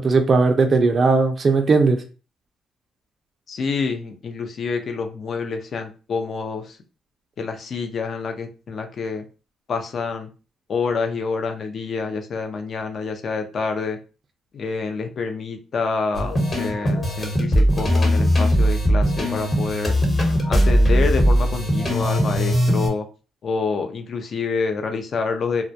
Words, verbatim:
se puede haber deteriorado, ¿sí me entiendes? Sí, inclusive que los muebles sean cómodos, que las sillas en la que, en las que pasan horas y horas en el día, ya sea de mañana, ya sea de tarde, eh, les permita eh, sentirse cómodos en el espacio de clase para poder atender de forma continua al maestro o inclusive realizar los, de-